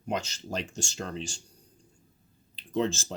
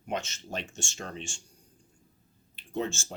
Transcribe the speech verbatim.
much like the Sturmies. Gorgeous bike.